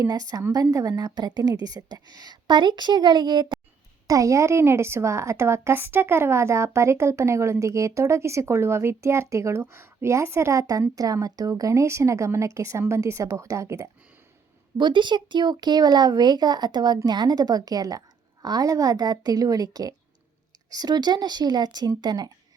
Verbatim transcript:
ಸಂಬಂಧವನ್ನು ಪ್ರತಿನಿಧಿಸುತ್ತೆ. ಪರೀಕ್ಷೆಗಳಿಗೆ ತಯಾರಿ ನಡೆಸುವ ಅಥವಾ ಕಷ್ಟಕರವಾದ ಪರಿಕಲ್ಪನೆಗಳೊಂದಿಗೆ ತೊಡಗಿಸಿಕೊಳ್ಳುವ ವಿದ್ಯಾರ್ಥಿಗಳು ವ್ಯಾಸರ ತಂತ್ರ ಮತ್ತು ಗಣೇಶನ ಗಮನಕ್ಕೆ ಸಂಬಂಧಿಸಬಹುದಾಗಿದೆ. ಬುದ್ಧಿಶಕ್ತಿಯು ಕೇವಲ ವೇಗ ಅಥವಾ ಜ್ಞಾನದ ಬಗ್ಗೆ ಅಲ್ಲ, ಆಳವಾದ ತಿಳುವಳಿಕೆ, ಸೃಜನಶೀಲ ಚಿಂತನೆ